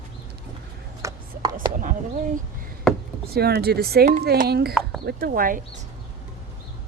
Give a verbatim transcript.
Set this one out of the way. So you want to do the same thing with the white.